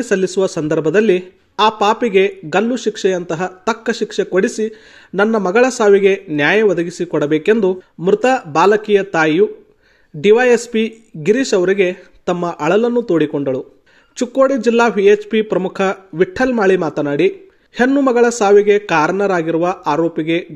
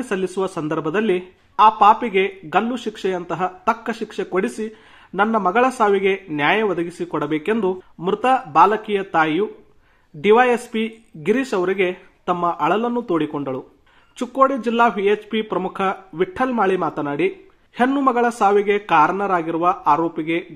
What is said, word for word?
ಸಲ್ಲಿಸುವ ಸಂದರ್ಭದಲ್ಲಿ ಆ ಪಾಪಿಗೆ ಗಲ್ಲು ಶಿಕ್ಷೆಯಂತಹ ತಕ್ಕ ಶಿಕ್ಷೆ ಕೊಡಿಸಿ ನನ್ನ ಮಗಳ ಸಾವಿಗೆ ನ್ಯಾಯ ಒದಗಿಸಿಕೊಡಬೇಕೆಂದು ಮೃತ ಬಾಲಕಿಯ ತಾಯಿಯು ಡಿವೈಎಸ್ಪಿ ಗಿರೀಶ್ ಅವರಿಗೆ ತಮ್ಮ ಅಳಲನ್ನು ತೋಡಿಕೊಂಡಳು. ಚಿಕ್ಕೋಡಿ ಜಿಲ್ಲಾ ವಿಎಚ್ಪಿ ಪ್ರಮುಖ ವಿಠ್ಠಲ್ ಮಾಳಿ ಮಾತನಾಡಿ, ಹೆಣ್ಣು ಮಗಳ ಸಾವಿಗೆ ಕಾರಣರಾಗಿರುವ ಆರೋಪಿಗೆ